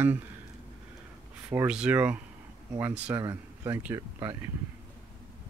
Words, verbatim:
four zero one seven. Thank you. Bye.